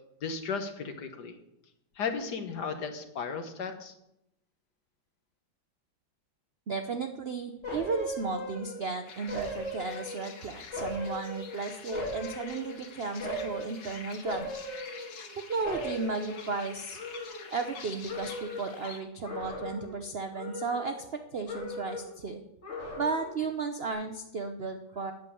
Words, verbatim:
distrust pretty quickly. Have you seen how that spiral stats? Definitely, even small things get interpreted as red flags. Someone replies late and suddenly becomes a whole internal drama. Technology magnifies everything because people are reachable twenty-four seven, so expectations rise too. But humans aren't still built for